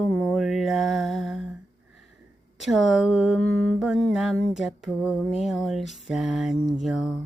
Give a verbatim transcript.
몰라 처음 본 남자 품이 얼싸안겨